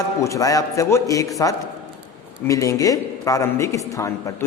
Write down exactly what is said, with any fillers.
पूछ रहा है आपसे वो एक साथ मिलेंगे प्रारंभिक स्थान पर। तो